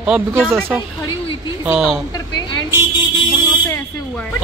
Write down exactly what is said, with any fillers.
हाँ बिकॉज ऐसा खड़ी हुई थी काउंटर पे एंड वहाँ पे ऐसे हुआ है।